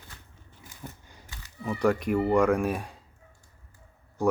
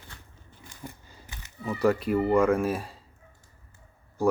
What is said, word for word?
Отакі уварені